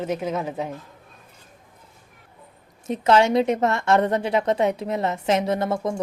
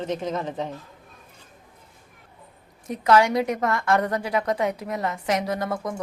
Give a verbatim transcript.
देखील घालत आहे. ही काळे मीठ हे पहा अर्धा चमचा टाकत आहे. तुम्ही याला सैंधव नमक पण